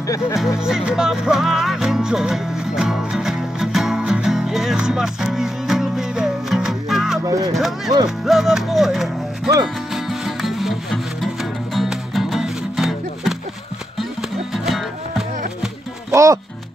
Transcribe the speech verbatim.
She's my pride and joy. Yeah, she's my sweet little baby. I'm a little lover boy. Oh!